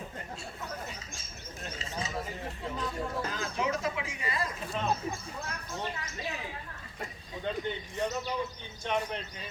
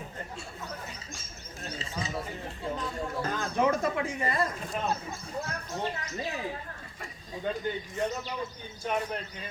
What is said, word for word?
हाँ जोड़ तो पड़ी गया उधर देख लिया तो मैं वो तीन चार बैठे हैं।